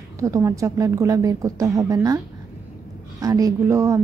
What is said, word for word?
তো তোমার চকলেটগুলো বের করতে হবে না। আর এগুলো